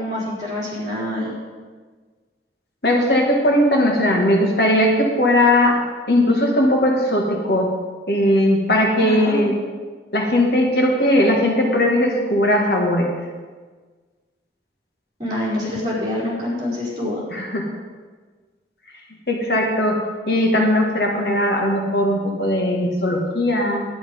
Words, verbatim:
más internacional. Me gustaría que fuera internacional, me gustaría que fuera incluso hasta un poco exótico, eh, para que la gente, quiero que la gente pruebe y descubra sabores. Ay, no se les va a olvidar nunca entonces tu boda. Exacto, y también me gustaría poner a, a lo mejor un poco de zoología,